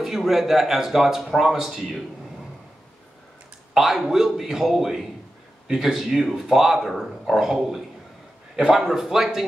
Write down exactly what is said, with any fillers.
If you read that as God's promise to you, I will be holy because you, Father, are holy. If I'm reflecting